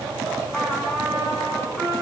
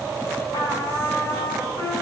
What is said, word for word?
(no speech)